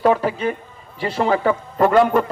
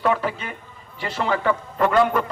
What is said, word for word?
স্তর থেকে যে সময় একটা প্রোগ্রাম করতে